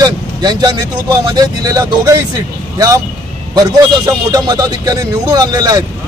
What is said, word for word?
यांच्या नेतृत्वामध्ये दिलेल्या दोघंही सीट या भरघोस अशा मोठ्या मताधिक्याने निवडून आणलेल्या आहेत।